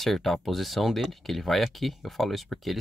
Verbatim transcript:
acertar a posição dele, que ele vai aqui. Eu falo isso porque ele